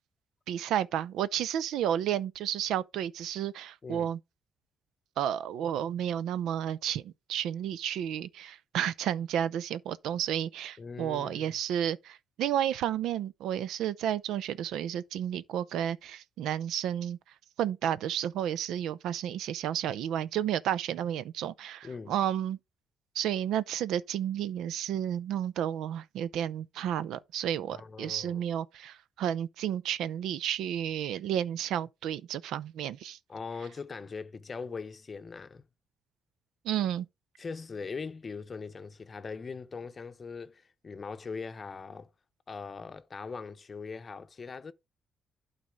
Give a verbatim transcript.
比赛吧，我其实是有练，就是校队，只是嗯，我呃我没有那么勤全力去参加这些活动，所以我也嗯，是另外一方面，我也是在中学的时候也是经历过跟男生混打的时候，也是有发生一些小小意外，就没有大学那么严重。嗯，嗯，所以那次的经历也是弄得我有点怕了，所以我也是没哦，有很尽全力去练校队这方面。哦，就感觉比较危险呐、嗯确实，因为比如说你讲其他的运动，像是羽毛球也好，呃，打网球也好，其他这